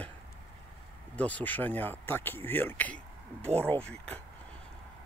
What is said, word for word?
do suszenia taki wielki borowik